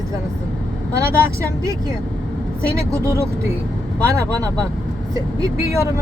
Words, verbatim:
Tanısın. Bana da akşam diyor ki seni kuduruk diyor. Bana bana bak. Bir, bir yorum